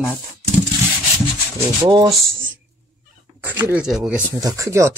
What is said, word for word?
맛. 그리고 크기를 재보겠습니다. 크기 어떻게